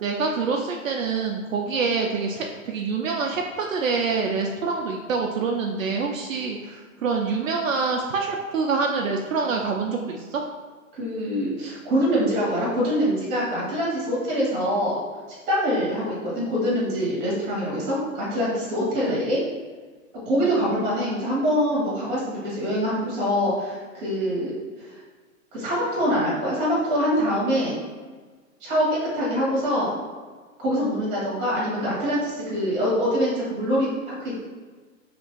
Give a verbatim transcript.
내가 들었을 때는 거기에 되게 세, 되게 유명한 셰프들의 레스토랑도 있다고 들었는데 혹시 그런 유명한 스타 셰프가 하는 레스토랑을 가본 적도 있어? 그 고든 램지라고 알아? 고든 램지가 그 아틀란티스 호텔에서 식당을 하고 있거든. 고든 램지 레스토랑이라고 해서 그 아틀란티스 호텔에 거기도 가볼 만해. 그래서 한번 너 가봤으면 좋겠어. 여행하면서 그, 그 사막 투어는 안 할 거야. 사막 투어 한 다음에 샤워 깨끗하게 하고서 거기서 묵는다던가 아니면 그 아틀란티스 그 어드벤처 물놀이 파크